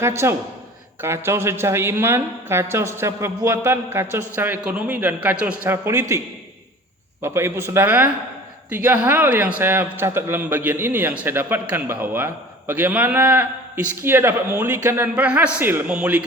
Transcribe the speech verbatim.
kacau. Kacau secara iman, kacau secara perbuatan, kacau secara ekonomi, dan kacau secara politik. Bapak Ibu Saudara, tiga hal yang saya catat dalam bagian ini yang saya dapatkan bahwa bagaimana Hizkia dapat memulihkan dan berhasil memulihkan